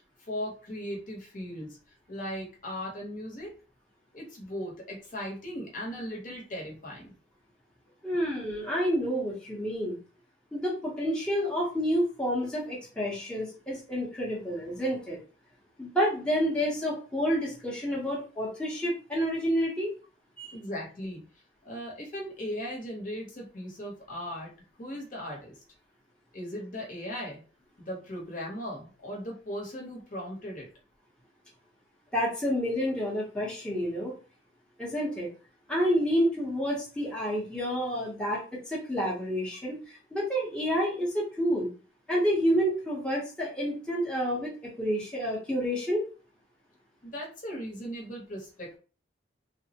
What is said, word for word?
For creative fields like art and music, it's both exciting and a little terrifying. Hmm, I know what you mean. The potential of new forms of expressions is incredible, isn't it? But then there's a whole discussion about authorship and originality. Exactly. Uh, if an A I generates a piece of art, who is the artist? Is it the A I, the programmer, or the person who prompted it? That's a million dollar question, you know, isn't it? I lean towards the idea that it's a collaboration, but the A I is a tool, and the human provides the intent uh, with accuracy- uh, curation. That's a reasonable perspective.